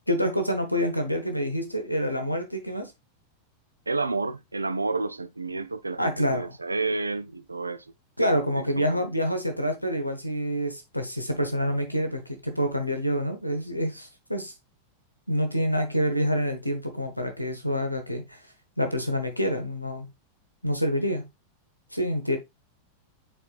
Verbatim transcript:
¿Qué otra cosa no podían cambiar que me dijiste? Era la muerte y qué más. El amor, el amor, los sentimientos que la Ah, gente tiene claro. hacia él y todo eso. Claro, como que Eso, viajo, viajo hacia atrás, pero igual si es, pues si esa persona no me quiere, pues ¿qué, qué puedo cambiar yo, ¿no? Es, es, pues no tiene nada que ver viajar en el tiempo como para que eso haga que la persona me quiera, no, no serviría. Sí, entiendo.